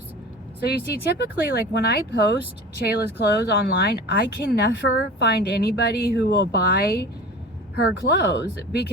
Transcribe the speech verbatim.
clips. So you see, typically, like when I post Shayla's clothes online, I can never find anybody who will buy her clothes because